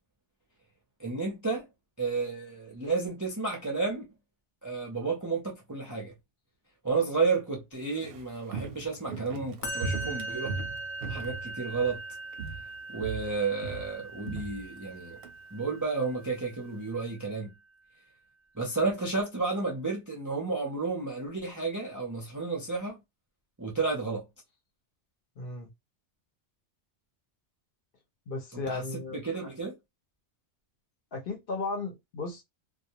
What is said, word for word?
ان انت آه لازم تسمع كلام آه باباك ومامتك في كل حاجه. وانا صغير كنت ايه ما ما احبش اسمع كلامهم، كنت بشوفهم بيقولوا حاجات كتير غلط. و وبي يعني بقول بقى هما كده كده كبروا بيقولوا اي كلام. بس انا اكتشفت بعد ما كبرت ان هم عمرهم ما قالوا لي حاجه او نصحوني نصيحه وطلعت غلط. مم. بس انت حسيت يعني بكده قبل كده؟ اكيد طبعا. بص،